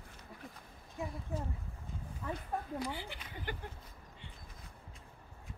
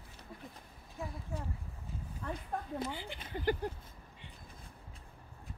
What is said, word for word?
Okay, Kiara, Kiara. I stop the money.